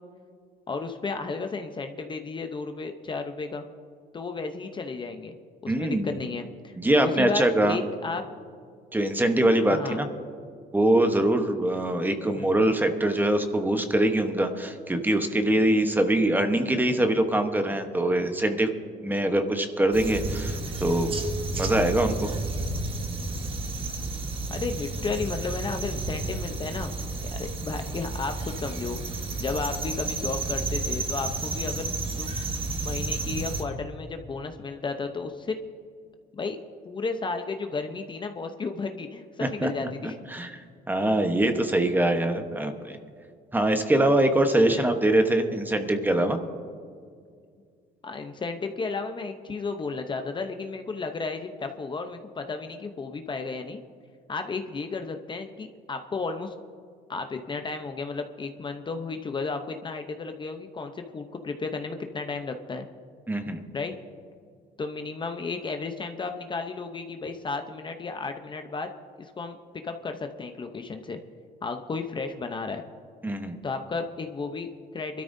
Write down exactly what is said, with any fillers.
और उस पे हल्का सा इंसेंटिव दे दीजिए, दो रुपये चार रुपए का, तो वो वैसे ही चले जाएंगे, उसमें दिक्कत नहीं है। हम्म, ये आपने दूसरी अच्छा बात, कहा। एक आप, जो इंसेंटिव वाली बात थी हाँ, ना, वो जरूर अ, एक मोरल फैक्टर जो है उसको बूस्ट करेगी उनका। क्योंकि उसके लिए ही सभी अर्निंग के लिए ही सभी लोग काम कर रहे हैं, तो इंसेंटिव में अगर कुछ कर देंगे तो मजा आएगा उनको। अरे लिटरली मतलब है ना, अगर इंसेंटिव मिलता है ना, अरे भाई आप खुद समझो, जब आप भी कभी जॉब करते थे तो आपको भी अगर जो महीने की या क्वार्टर में जब बोनस मिलता था, तो उससे भाई पूरे साल के जो गर्मी थी ना बॉस के ऊपर की, सब निकल जाती थी। हाँ, ये तो सही कहा यार आपने। हाँ, इसके अलावा एक और सजेशन आप दे रहे थे इंसेंटिव के अलावा। इंसेंटिव के अलावा मैं एक चीज और बोलना चाहता था, लेकिन मेरे को लग रहा है ये टफ होगा और मेरे को पता भी नहीं कि हो भी पाएगा या नहीं। आप एक ये कर सकते हैं कि आपको ऑलमोस्ट, आप इतना टाइम हो गया, मतलब एक मंथ तो हो ही चुका है, तो आपको इतना आइडिया तो लग गया होगा कि कौन से फूड को प्रिपेयर करने में कितना टाइम लगता है, हम्म हम्म। राइट? तो मिनिमम एक एवरेज टाइम तो आप निकाल ही लोगे कि भाई सात मिनट या आठ मिनट बाद इसको हम पिकअप कर सकते हैं एक लोकेशन से, अगर कोई फ्रेश बना रहा है। हम्म हम्म। तो आपका एक वो भी क्राइटेरिया